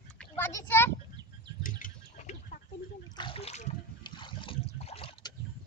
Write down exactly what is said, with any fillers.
বাজিছে।